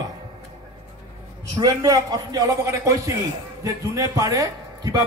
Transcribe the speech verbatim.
সুৰেন্দ্ৰ অথনি অলপ আগতে কৈছিল যে যোনে পাৰে কিবা